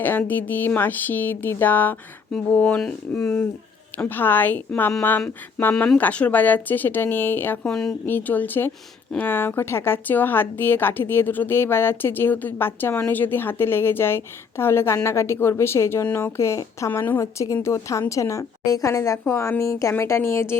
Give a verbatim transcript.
দিদি, মাসি, দিদা, বোন, ভাই, মাম্মাম মাম্মাম কাসর বাজাচ্ছে, সেটা নিয়েই এখন ই চলছে, ওকে ঠেকাচ্ছে, ও হাত দিয়ে কাঠি দিয়ে দুটো দিয়েই বাজাচ্ছে। যেহেতু বাচ্চা মানুষ যদি হাতে লেগে যায় তাহলে কান্নাকাটি করবে, সেই জন্য ওকে থামানো হচ্ছে, কিন্তু ও থামছে না। এখানে দেখো আমি ক্যামেরাটা নিয়ে যে